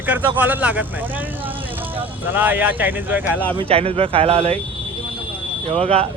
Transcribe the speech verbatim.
स्पीकरचा कॉलच लागत नाही. चला या चायनीज बॉय खायला, आम्ही चायनीज बॉय खायला आलोय. हे बघा